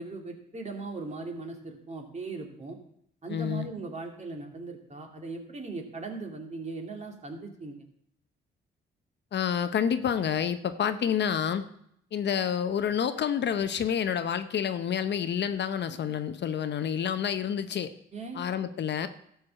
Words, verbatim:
எவ்வளோ வெற்றிடமா ஒரு மாரி மனசு இருக்கும். அப்படியே இருப்போம். அந்த மாரி ம். உங்க வாழ்க்கையில நடந்திருக்கா? அத எப்படி நீங்க கடந்து வந்தீங்க? என்னலாம் சந்திச்சீங்க? ஆ கண்டிப்பாங்க. இப்ப பார்த்தீங்கன்னா, இந்த ஒரு நோக்கம்ன்ற விஷயமே என்னோட வாழ்க்கையில உண்மையாலுமே இல்லன்னு தாங்க நான் சொன்னேன் சொல்லுவேன் நானு. இல்லாம தான் இருந்துச்சே ஏன்? ஆரம்பத்துல.